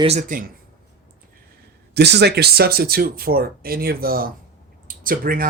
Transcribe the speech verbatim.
here's the thing. This is like your substitute for any of the, to bring out